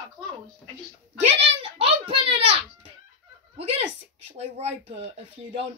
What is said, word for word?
Closed. I just get in, open it up. We're gonna sexually rape her if you don't